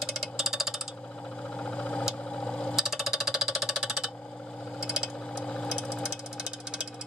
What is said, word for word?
(no speech)